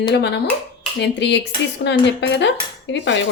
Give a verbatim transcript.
ఇందులో మనము నేను త్రీ ఎగ్స్ తీసుకున్నాను అని చెప్పా కదా, ఇవి పగల